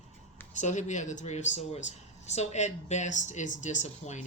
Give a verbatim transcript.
So here we have the Three of Swords. So at best, it's disappointing.